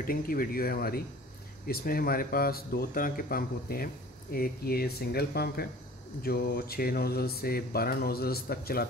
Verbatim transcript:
Fitting की video है हमारी। इसमें हमारे पास दो तरह के पंप होते हैं। एक ये सिंगल पंप है जो छः नोज़ल्स से बारह नोज़ल्स तक चलाता